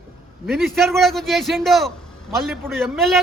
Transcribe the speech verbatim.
minister కూడా చేసిండు, మళ్ళీ ఇప్పుడు ఎమ్మెల్యే